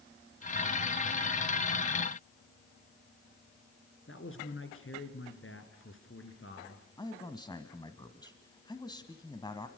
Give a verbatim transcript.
That was when I carried my bat for forty-five. I have gone aside from my purpose. I was speaking about